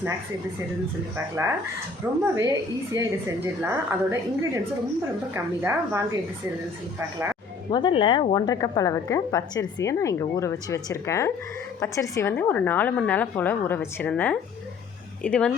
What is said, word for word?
Snacks எப்படி செய்யணும்னு சொல்லி பார்க்கலாம். ரொம்பவே ஈஸியாக இதை செஞ்சிடலாம். அதோட இன்க்ரீடியன்ஸும் ரொம்ப ரொம்ப கம்மி தான். வாங்க எப்படி செய்யணும்னு சொல்லி பார்க்கலாம். முதல்ல ஒன்றரை கப் அளவுக்கு பச்சரிசியை நான் இங்கே ஊற வச்சு வச்சுருக்கேன். பச்சரிசி வந்து ஒரு நாலு மணி நேரம் போல் ஊற வச்சுருந்தேன். இது வந்து